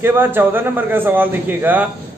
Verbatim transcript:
के बाद चौदह नंबर का सवाल देखिएगा,